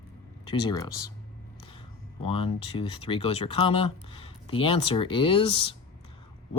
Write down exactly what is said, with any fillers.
two zeros. One, two, three goes your comma. The answer is